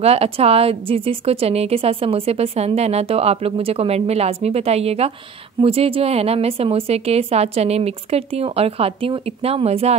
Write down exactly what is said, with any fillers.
अच्छा, जिस जिसको चने के साथ समोसे पसंद है ना, तो आप लोग मुझे कमेंट में लाजमी बताइएगा। मुझे जो है ना, मैं समोसे के साथ चने मिक्स करती हूँ और खाती हूँ, इतना मज़ा